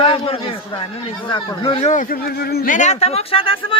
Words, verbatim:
Mene tam okşadası mı?